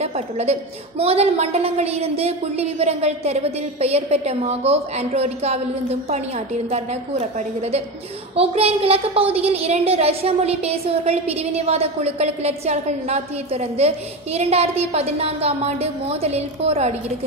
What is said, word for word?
வெளியிடப்பட்டுள்ளது. மோதல் மண்டலங்களில் இருந்து புள்ளி விவரங்கள் தருவதில் பெயர் பெற்ற மாகோவ் ஆண்ட்ரோடிகாவில் இருந்தும் பணியாற்றியிருந்தார் என கூறப்படுகிறது. உக்ரைன் கிழக்கு பகுதியில் இரண்டு ரஷ்ய மொழி பேசுபவர்கள் பிரிவினைவாத குழுக்கள் கிளர்ச்சியாளர்கள் நடாத்தியை தொடர்ந்து இரண்டாயிரத்தி பதினான்காம் ஆண்டு மோதலில் போராடியிருக்கிறது.